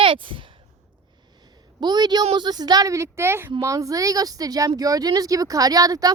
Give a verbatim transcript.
Evet. Bu videomuzda sizlerle birlikte manzarayı göstereceğim. Gördüğünüz gibi kar yağdıktan